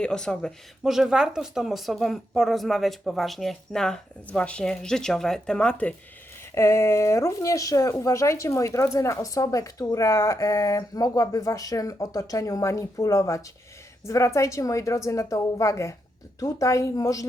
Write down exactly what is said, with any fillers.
osoby. Może warto z tą osobą porozmawiać poważnie na właśnie życiowe tematy. E, również e, uważajcie, moi drodzy, na osobę, która e, mogłaby w waszym otoczeniu manipulować. Zwracajcie, moi drodzy, na to uwagę. Tutaj możliwe